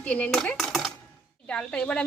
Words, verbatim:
টেনে নেবে। ডালটা এবার